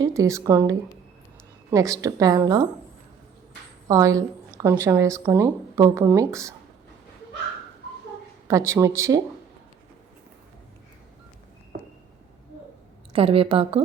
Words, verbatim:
తీసుకోండి. నెక్స్ట్ ప్యాన్లో ఆయిల్ కొంచెం వేసుకొని పోపు మిక్స్, పచ్చిమిర్చి, కరివేపాకు,